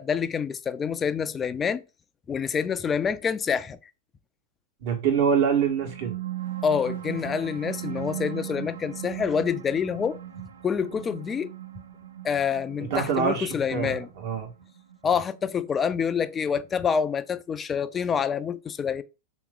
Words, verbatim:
ده اللي كان بيستخدمه سيدنا سليمان، وان سيدنا سليمان كان ساحر. ده الجن هو اللي قال للناس كده؟ اه الجن قال للناس ان هو سيدنا سليمان كان ساحر، وادي الدليل اهو. كل الكتب دي آه من تحت, تحت ملك سليمان. اه اه حتى في القرآن بيقول لك ايه، واتبعوا ما تتلو الشياطين على ملك سليمان.